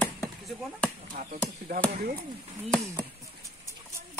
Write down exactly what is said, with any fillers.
কিছু কোনা হাত তো সিধা পড়িও